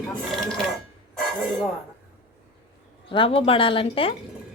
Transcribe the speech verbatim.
రవ్వ పడాలంటే